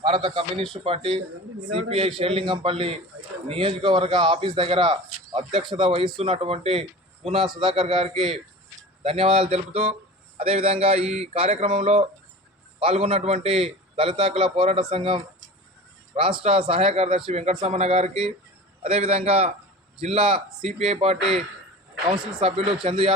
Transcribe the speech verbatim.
భారత communist party CPI Serilingampally నియోజకవర్గ office దగ్గర అధ్యక్షత వహిస్తున్నటువంటి పూనా సుధాకర్ గారికి ధన్యవాదాలు తెలుపుతూ, అదేవిధంగా ఈ కార్యక్రమంలో పాల్గొన్నటువంటి దళిత హక్కుల పోరాట సంఘం రాష్ట్ర సహాయ కార్యదర్శి వెంకటరమణ గారికి, అదేవిధంగా జిల్లా సిపిఐ పార్టీ కౌన్సిల్ సభ్యులు చందు